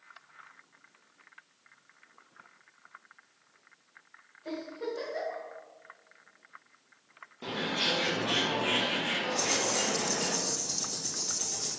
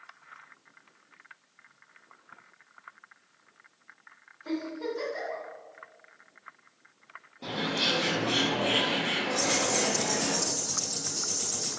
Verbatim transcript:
(no speech)